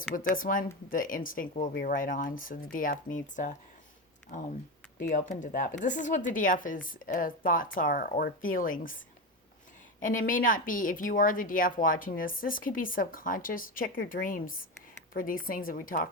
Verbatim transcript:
with this one, the instinct will be right on. So the D F needs to um, be open to that. But this is what the D F's uh, thoughts are or feelings. And it may not be, if you are the D F watching this, this could be subconscious. Check your dreams for these things that we talked